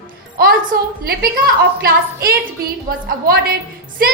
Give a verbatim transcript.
Also, Lipika of class eighth B was awarded